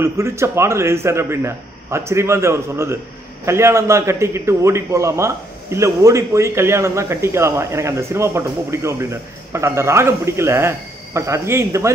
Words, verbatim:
உங்களுக்கு பிடிச்ச பாடல் எது சார் அப்படின்னா ஆச்சரியமா இருந்து அவர் சொன்னது, கல்யாணம் தான் கட்டிக்கிட்டு ஓடி போகலாமா இல்லை ஓடி போய் கல்யாணம் தான் கட்டிக்கலாமா, எனக்கு அந்த சினிமா பாட்டு ரொம்ப பிடிக்கும் அப்படின்னு. பட் அந்த ராகம் பிடிக்கல, பட் அதையே இந்த மாதிரி